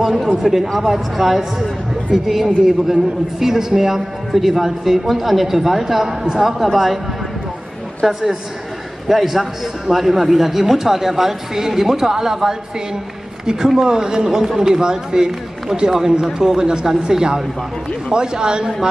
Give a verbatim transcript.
Und für den Arbeitskreis, Ideengeberin und vieles mehr für die Waldfee. Und Annette Walter ist auch dabei. Das ist, ja, ich sag's mal immer wieder, die Mutter der Waldfeen, die Mutter aller Waldfeen, die Kümmererin rund um die Waldfee und die Organisatorin das ganze Jahr über. Euch allen mal